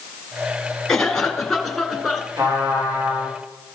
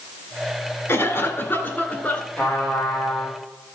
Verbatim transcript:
(no speech)